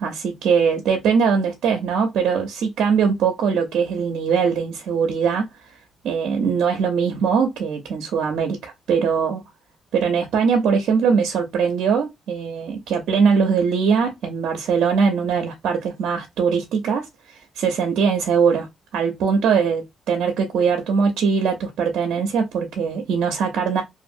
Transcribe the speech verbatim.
Así que depende a dónde estés, ¿no? Pero sí cambia un poco lo que es el nivel de inseguridad. Eh, no es lo mismo que, que en Sudamérica, pero, pero en España, por ejemplo, me sorprendió eh, que a plena luz del día en Barcelona, en una de las partes más turísticas, se sentía inseguro, al punto de tener que cuidar tu mochila, tus pertenencias porque, y no sacar nada.